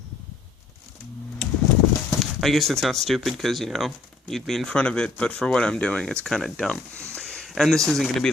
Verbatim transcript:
I guess it's not stupid because, you know, you'd be in front of it, but for what I'm doing, it's kind of dumb. And this isn't going to be